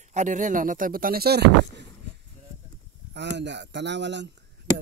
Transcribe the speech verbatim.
Ah, dire lang na tayo butang ni sir. Ah, da, tanawa lang.